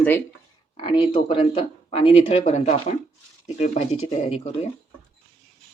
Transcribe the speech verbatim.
जाईल आणि तोपर्यंत पाणी निथळेपर्यंत आपण तिकडे भाजीची तयारी करूया.